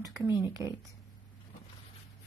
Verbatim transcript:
to communicate.